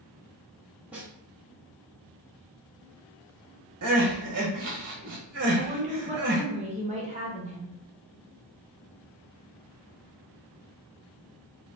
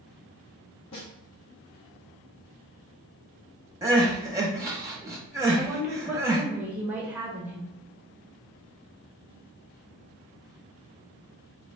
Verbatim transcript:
I wondered what memory he might have in him.